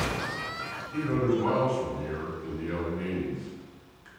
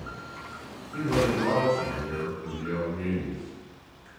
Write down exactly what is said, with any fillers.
Even though the miles from here is the Alleghenies.